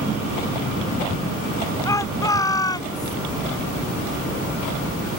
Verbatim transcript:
Advance!